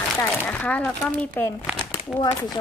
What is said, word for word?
ไก่นะคะแล้วก็มีเป็นวัวสีชม